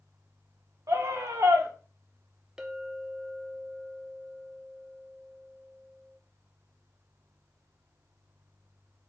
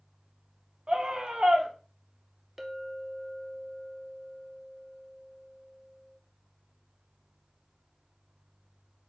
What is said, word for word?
(no speech)